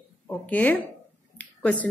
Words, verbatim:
Okay. Question